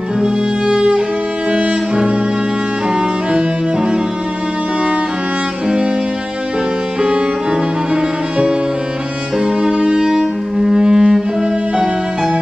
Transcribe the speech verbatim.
(no speech)